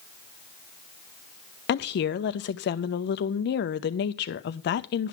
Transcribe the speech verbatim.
And here let us examine a little nearer the nature of that influence